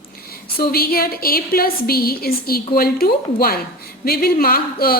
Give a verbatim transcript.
So we get a plus b is equal to one. We will mark uh,